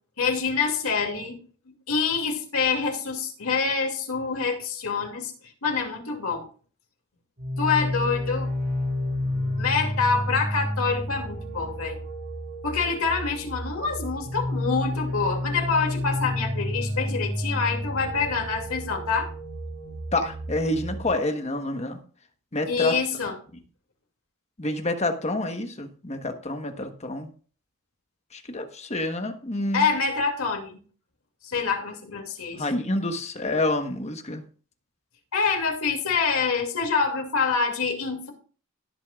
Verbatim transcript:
Regina Coeli, In Spe Resurrecciones. Mano, é muito bom. Tu é doido. Metal pra católico é muito bom, velho. Porque literalmente, mano, umas músicas muito boas. Mas depois eu te passar a minha playlist bem direitinho, aí tu vai pegando as visões, tá? Tá, é Regina Coeli, não, o nome não. Metra... Isso. Vem de Metatron, é isso? Metatron, Metatron. Acho que deve ser, né? Hum. É, Metratone. Sei lá como é que se pronuncia isso. Rainha do Céu, a música. É, meu filho, você já ouviu falar de Info?